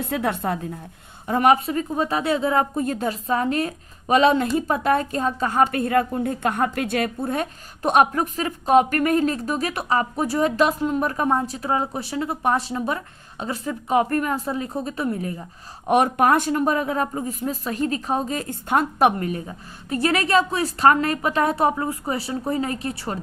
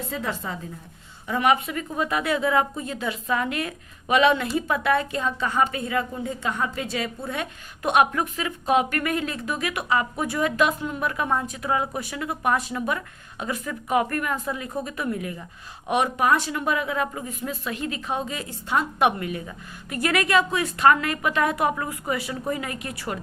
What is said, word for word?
से दर्शा देना है। और हम आप सभी को बता दें, अगर आपको ये दर्शाने वाला नहीं पता है कि हाँ कहाँ पे हीराकुंड है, कहाँ पे जयपुर है, तो आप लोग सिर्फ कॉपी में ही लिख दोगे तो आपको जो है दस नंबर का मानचित्र वाला क्वेश्चन है तो पाँच नंबर अगर सिर्फ कॉपी में आंसर लिखोगे तो मिलेगा, और पाँच नंबर अगर आप लोग इसमें सही दिखाओगे स्थान तब मिलेगा। तो ये नहीं कि आपको स्थान नहीं पता है तो आप लोग उस क्वेश्चन को ही नहीं किए छोड़